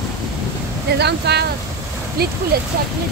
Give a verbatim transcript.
Nizaam Sahib, please pull it, please.